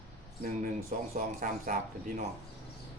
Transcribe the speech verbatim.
หนึ่งหนึ่งสองสองสามสามเป็นพี่น้อง